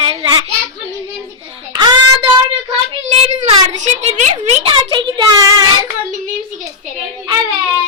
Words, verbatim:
Gel kombinlerimizi gösterelim. Aa doğru, kombinlerimiz vardı. Şimdi biz video çekeceğiz. Gel kombinlerimizi gösterelim. Evet.